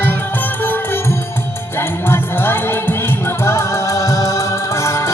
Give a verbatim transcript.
जन्म झाले भीमबा